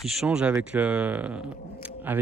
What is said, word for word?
qui change avec le avec